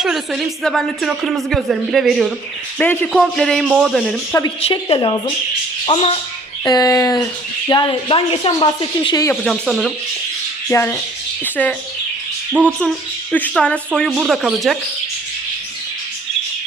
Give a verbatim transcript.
Şöyle söyleyeyim size, ben bütün o kırmızı gözlerimi bire veriyorum. Belki komple rainbow'a dönerim. Tabii ki çek de lazım. Ama ee, yani ben geçen bahsettiğim şeyi yapacağım sanırım. Yani işte Bulut'un üç tane soyu burada kalacak.